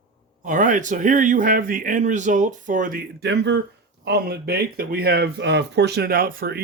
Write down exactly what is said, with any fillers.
All right, so here you have the end result for the Denver omelet bake that we have uh, portioned it out for each.